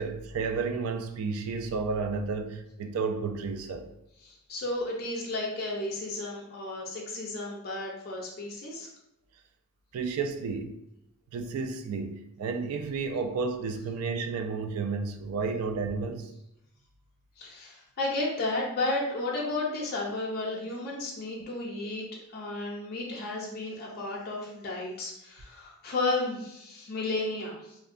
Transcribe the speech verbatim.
favoring one species over another without good reason. So it is like a racism or sexism bad for species? Preciously, precisely. And if we oppose discrimination among humans, why not animals? I get that, but what about the survival? Humans need to eat, and meat has been a part of diets for millennia.